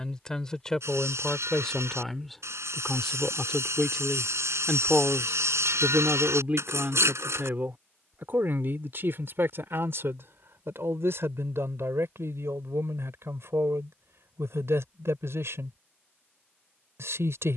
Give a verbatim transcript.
And it turns a chapel in Park Place sometimes. The constable uttered weightily, and paused, with another oblique glance at the table. Accordingly, the chief inspector answered that all this had been done directly the old woman had come forward with her de deposition. Ceased to